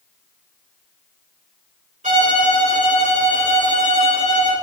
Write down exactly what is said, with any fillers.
(no speech)